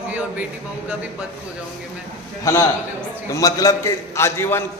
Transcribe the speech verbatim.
और बेटी बहू का भी पद खो जाऊंगी मैं, है ना। तो मतलब कि आजीवन